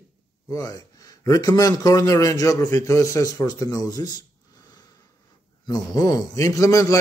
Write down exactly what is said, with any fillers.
Why? Recommend coronary angiography to assess for stenosis. No. Implement